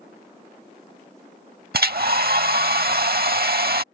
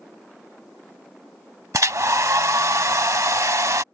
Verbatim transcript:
(no speech)